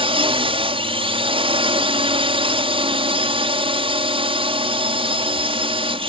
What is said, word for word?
(no speech)